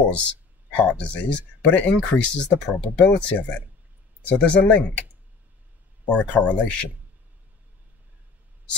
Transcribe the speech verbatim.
cause heart disease, but it increases the probability of it. So there's a link or a correlation.